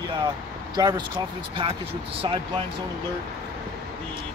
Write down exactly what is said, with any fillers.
The uh, driver's confidence package with the side blind zone alert, the